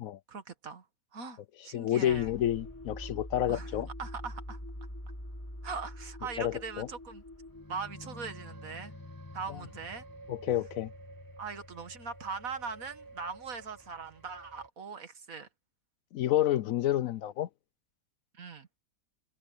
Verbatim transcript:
어, 그렇겠다. 헉, 역시 오 대 이, 신기해. 오 대 이. 역시 못 따라잡죠. 못 아, 이렇게 되면 따라잡죠. 조금 마음이 초조해지는데. 다음 어, 문제. 오케이, 오케이. 아, 이것도 너무 쉽나? 바나나는 나무에서 자란다. 오 엑스. 이거를 문제로 낸다고? 음.